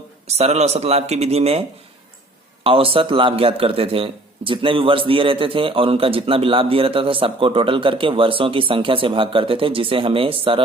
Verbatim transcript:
सरल औसत लाभ की विधि में औसत लाभ ज्ञात करते थे। जितने भी वर्ष दिए रहते थे और उनका जितना भी लाभ दिया रहता था सबको टोटल करके वर्षों की संख्या से भाग करते थे, जिसे हमें सरल